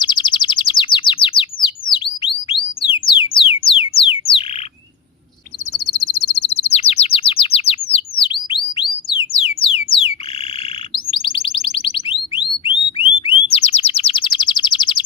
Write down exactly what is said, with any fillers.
(no speech)